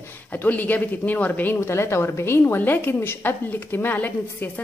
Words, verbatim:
هتقول لي جابت اتنين واربعين وتلاتة واربعين ولكن مش قبل اجتماع لجنه السياسات